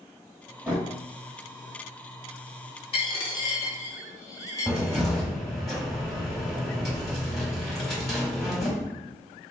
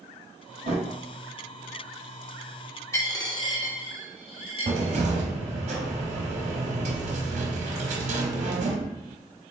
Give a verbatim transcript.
(no speech)